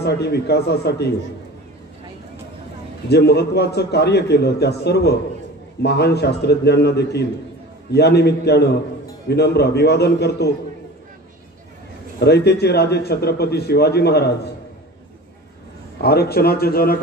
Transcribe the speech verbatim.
साठी विकासासाठी जे महत्त्वाचं कार्य केलं त्या सर्व महान शास्त्रज्ञांना देखील या निमित्तानं विनम्र अभिवादन करतो। रयतेचे राजे छत्रपती शिवाजी महाराज आरक्षणाचे जनक